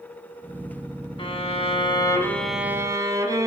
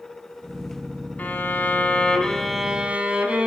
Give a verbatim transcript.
(no speech)